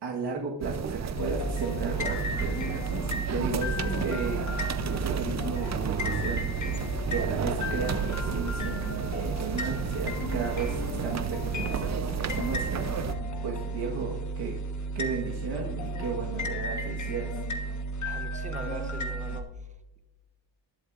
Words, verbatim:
a largo plazo se pueda sembrar ya digo, es que que a la vez crea una sociedad que cada vez está más pequeña esa nuestra. Pues Diego, qué, qué bendición y qué bueno, de verdad, felicidades. Muchísimas gracias, hermano.